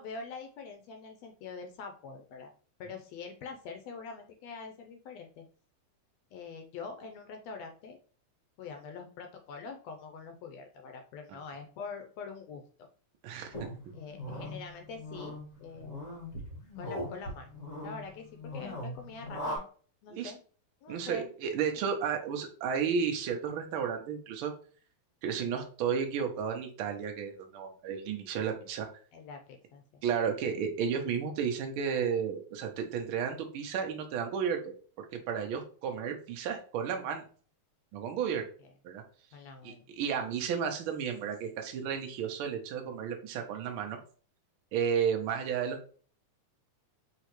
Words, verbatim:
veo la diferencia en el sentido del sabor, ¿verdad? Pero sí, el placer seguramente que ha de ser diferente. Eh, yo en un restaurante, cuidando los protocolos, como con los cubiertos, ¿verdad? Pero no es por, por un gusto. Eh, generalmente sí, eh, con, la, con la mano. La verdad que sí, porque es una comida rápida. No sé. No, no sé. sé. De hecho, hay ciertos restaurantes, incluso, que si no estoy equivocado, en Italia, que es donde el inicio de la pizza. En la pizza, sí. Claro, que ellos mismos te dicen que, o sea, te, te entregan tu pizza y no te dan cubierto, porque para ellos comer pizza es con la mano, no con cubierto, ¿verdad? Y, y a mí se me hace también, ¿verdad?, que es casi religioso el hecho de comer la pizza con la mano, eh, más allá de los